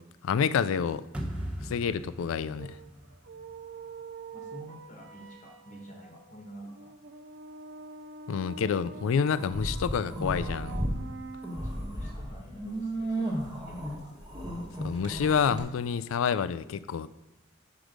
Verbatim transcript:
雨風を防げるとこがいいよね。うん、けど森の中虫とかが怖いじゃん。そう、虫は本当にサバイバルで結構